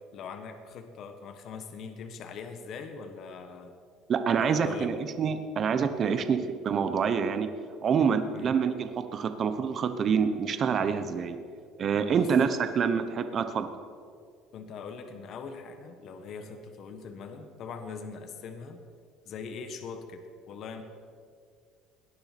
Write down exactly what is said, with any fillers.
لو عندك خطة كمان خمس سنين تمشي عليها ازاي ولا لا، انا عايزك ولا تناقشني انا عايزك تناقشني في- بموضوعيه يعني. عموما لما نيجي نحط خطه، المفروض الخطه دي نشتغل عليها ازاي؟ آه، انت بص نفسك لما تحب آه، اتفضل. كنت هقول لك ان اول حاجه لو هي خطه طويله المدى طبعا لازم نقسمها زي ايه شواط كده والله.